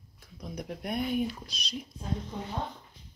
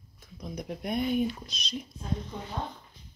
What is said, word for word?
kan dan de bebijen, kort shit. Zal ik komen?